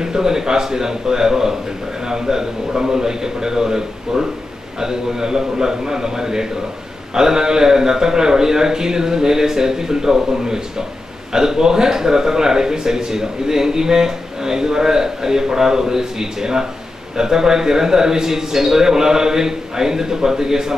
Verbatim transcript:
கொஞ்சம் காஸ்ட்லி தான், முப்பதாயிரம் ரூபா வரும் ஃபில்டர். ஏன்னா வந்து அது உடம்புல வைக்கப்படுற ஒரு பொருள், அது கொஞ்சம் நல்ல பொருளாக இருக்குன்னா அந்த மாதிரி ரேட் வரும். அதை நாங்கள் ரத்த குழாய் வழியாக கீழிருந்து மேலே சேர்த்து ஃபில்டரை ஓப்பன் பண்ணி வச்சுட்டோம். அது போக இந்த ரத்த குழாய் அடைப்பையும் சரி செய்தோம். இது எங்கேயுமே இதுவரை அறியப்படாத ஒரு சிகிச்சை. ஏன்னா ரத்த குழாய் திறந்து அறுவை சிகிச்சை என்பதே உலக அளவில் ஐந்து டு பத்து கேஸ்